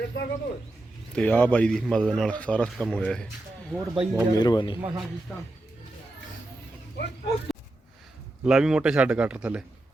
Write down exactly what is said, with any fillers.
ਤੇ ਆਹ ਬਾਈ ਦੀ ਮਦਦ ਨਾਲ ਸਾਰਾ ਕੰਮ ਹੋਇਆ ਇਹ। ਹੋਰ ਬਾਈ ਬਹੁਤ ਮਿਹਰਬਾਨੀ। ਲਾ ਵੀ ਮੋਟੇ ਛੱਡ ਕੱਟ ਥੱਲੇ।